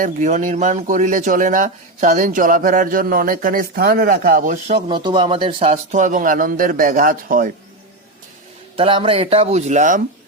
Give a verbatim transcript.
গৃহ নির্মাণ করিলে চলে না। স্বাধীন চলাফেরার জন্য অনেকখানি স্থান রাখা আবশ্যক, নতুবা আমাদের স্বাস্থ্য এবং আনন্দের ব্যাঘাত হয়। তাহলে আমরা এটা বুঝলাম